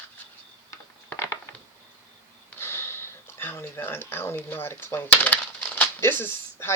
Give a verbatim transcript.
I don't even I don't even know how to explain to you. This is how